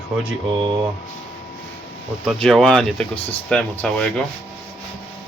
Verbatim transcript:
Chodzi o, o to działanie tego systemu całego.